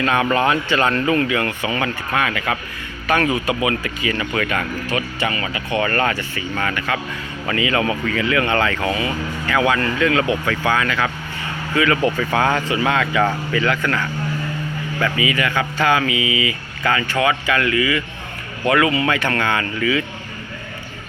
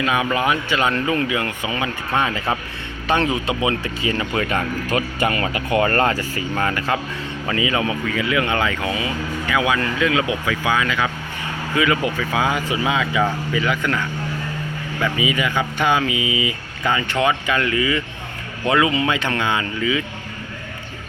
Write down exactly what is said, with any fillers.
นามร้านจรัญรุ่งเรืองสองพันสิบห้านะครับตั้งอยู่ตำบลตะเคียนอำเภอด่านขุนทดจังหวัดนครราชสีมานะครับวันนี้เรามาคุยกันเรื่องอะไรของ แอล วัน เรื่องระบบไฟฟ้านะครับคือระบบไฟฟ้าส่วนมากจะเป็นลักษณะแบบนี้นะครับถ้ามีการช็อตกันหรือวอลลุ่มไม่ทำงานหรือ